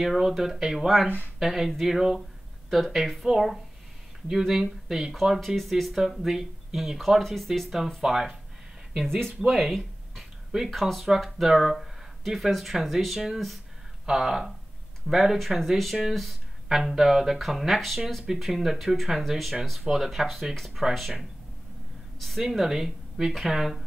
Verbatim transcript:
zero dot a one and a zero dot a four using the equality system, the inequality system five. In this way, we construct the difference transitions, uh, value transitions, and uh, the connections between the two transitions for the type three expression. Similarly, we can